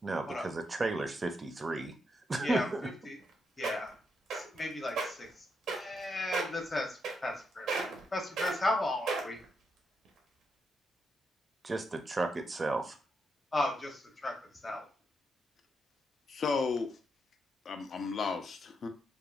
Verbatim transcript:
No, because the trailer's fifty-three. Yeah, fifty. Yeah, maybe like six. And this has Pastor Chris. Pastor Chris, how long are we? Just the truck itself. Oh, just the truck itself. So, I'm I'm lost.